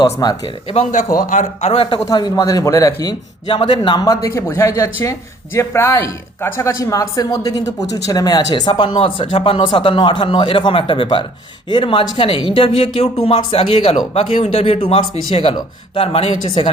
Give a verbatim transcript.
দশ মার্কের। এবং দেখো আর আরও একটা কথা আমি তোমাদেরকে বলে রাখি যে আমাদের নাম্বার দেখে বোঝাই যাচ্ছে যে প্রায় কাছাকাছি মার্কসের মধ্যে কিন্তু প্রচুর ছেলেমেয়ে আছে, ছাপান্ন ছাপান্ন সাতান্ন আটান্ন এরকম একটা ব্যাপার। এর মাঝখানে ইন্টারভিউয়ে কেউ টু মার্কস এগিয়ে গেল বা কেউ ইন্টারভিউয়ে টু মার্কস পিছিয়ে গেল, তার মানে হচ্ছে সেখানে